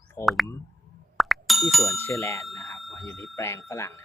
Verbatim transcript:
ผมที่สวนเชอร์แลนด์นะครับอยู่ที่แปลงฝรั่ง